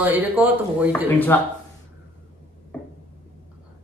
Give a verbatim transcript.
入れ替わった方がいいけど。こんにちは。